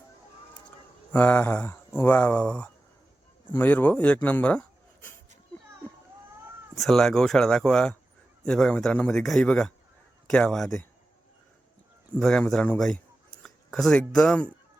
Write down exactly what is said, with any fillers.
हा हा वा वा वा मयूर भाऊ एक नंबर. चला गौशाळा दाखवा. हे बघा मित्रांनो मध्ये गाई बघा क्या वाद आहे. बघा मित्रांनो गाई कसं एकदम